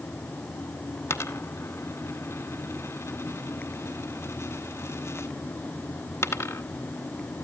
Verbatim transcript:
(no speech)